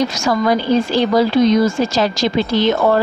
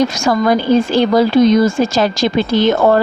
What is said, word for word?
If someone is able to use the ChatGPT or